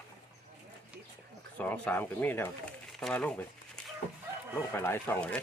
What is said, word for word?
สองสามก็มีแล้วแต่ว่าลงไปลงไปหลายช่องเลย